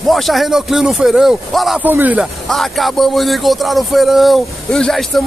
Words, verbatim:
Mostra a Renault Clio no feirão. Olha lá, família, acabamos de encontrar no feirão e já estamos